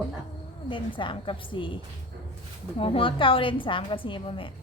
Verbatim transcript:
เด่นสามกับสี่หัวหัวเก่าเด่นสามกับสี่ป่ะแม่